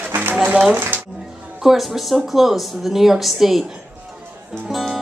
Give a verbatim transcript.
Hello. Of course, we're so close to the New York State.